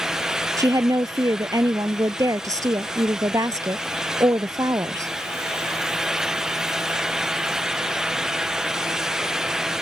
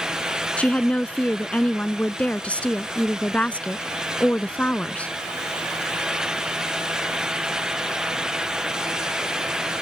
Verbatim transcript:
She had no fear that anyone would dare to steal either the basket or the flowers.